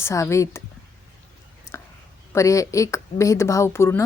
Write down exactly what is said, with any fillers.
असावेत. पर्याय एक भेदभावपूर्ण